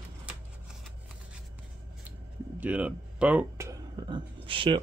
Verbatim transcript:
Get a boat or ship.